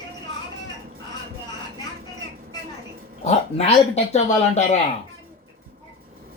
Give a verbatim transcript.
నేలకు టచ్ అవ్వాలంటారా?